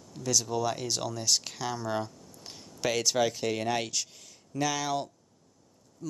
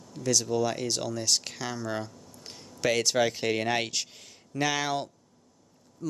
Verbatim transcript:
visible that is on this camera, but it's very clearly an H. Now,